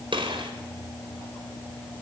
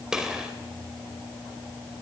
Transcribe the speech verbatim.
(no speech)